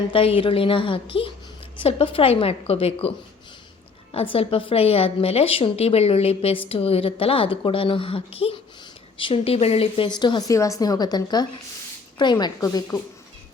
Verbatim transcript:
ಅಂತ ಈರುಳ್ಳಿನ ಹಾಕಿ ಸ್ವಲ್ಪ ಫ್ರೈ ಮಾಡ್ಕೋಬೇಕು. ಅದು ಸ್ವಲ್ಪ ಫ್ರೈ ಆದಮೇಲೆ ಶುಂಠಿ ಬೆಳ್ಳುಳ್ಳಿ ಪೇಸ್ಟು ಇರುತ್ತಲ್ಲ ಅದು ಕೂಡ ಹಾಕಿ ಶುಂಠಿ ಬೆಳ್ಳುಳ್ಳಿ ಪೇಸ್ಟು ಹಸಿ ವಾಸನೆ ಹೋಗೋ ತನಕ ಫ್ರೈ ಮಾಡ್ಕೋಬೇಕು.